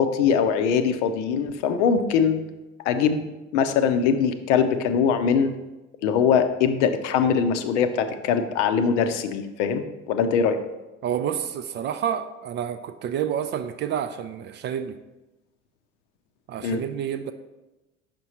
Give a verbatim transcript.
مراتي أو عيالي فاضيين، فممكن أجيب مثلًا لابني الكلب كنوع من اللي هو ابدأ اتحمّل المسؤولية بتاعة الكلب، أعلّمه درس بيه، فاهم؟ والّا أنت إيه رأيك؟ هو بص الصراحة أنا كنت جايبه أصلا كده عشان عشان ابني عشان إمم. ابني يبدأ